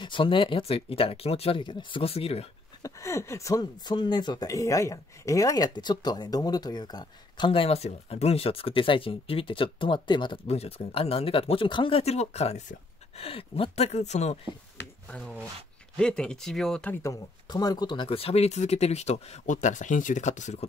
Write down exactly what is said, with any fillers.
そんなやついたら気持ち悪いけどね、すごすぎるよ。そん、そんなやつおったら エーアイ やん。エーアイ やってちょっとはね、どもるというか、考えますよ。文章作ってる最中にビビってちょっと止まって、また文章作る。あれなんでかって、もちろん考えてるからですよ。全くその、あの、れいてんいちびょうたりとも止まることなく喋り続けてる人おったらさ、編集でカットするこ